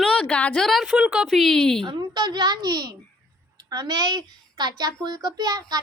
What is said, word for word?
গাজর আর ফুলকপি। আমি তো জানি, আমি এই কাঁচা ফুলকপি আর